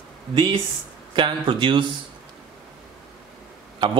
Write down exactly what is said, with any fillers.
This can produce a